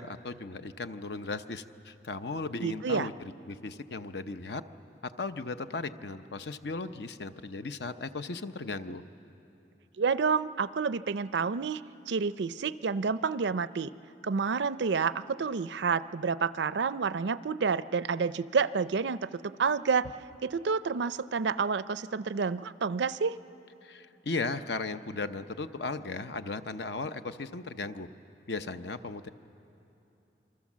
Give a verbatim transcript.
atau jumlah ikan menurun drastis. Kamu lebih ingin Gitu tahu ya? ciri-ciri fisik yang mudah dilihat atau juga tertarik dengan proses biologis yang terjadi saat ekosistem terganggu? Iya dong, aku lebih pengen tahu nih ciri fisik yang gampang diamati. Kemarin tuh ya, aku tuh lihat beberapa karang warnanya pudar dan ada juga bagian yang tertutup alga. Itu tuh termasuk tanda awal ekosistem terganggu atau enggak sih? Iya, karang yang pudar dan tertutup alga adalah tanda awal ekosistem terganggu. Biasanya pemutihan